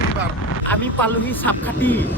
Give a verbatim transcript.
আমি পালোহি চাপখাতি